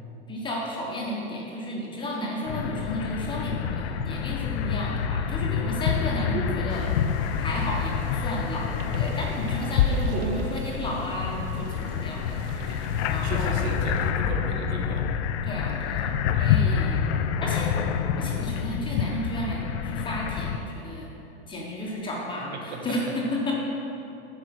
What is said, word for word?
比较讨厌的一点，就是你知道男生和女生的这个生理呃年龄是不一样的嘛，就是比如说三十岁的男生觉得还好，也不算老，对，但是女生三十岁就觉得说你老啊，就怎么怎么样的。确实是这样一个每个地方。对啊，对啊，所以而且而且我觉得这个男生居然还去发帖，我觉得简直就是找妈。对。